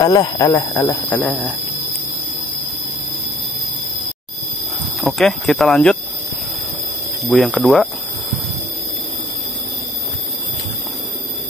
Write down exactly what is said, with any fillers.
Alah, alah, alah, alah. Oke, kita lanjut. Bu yang kedua.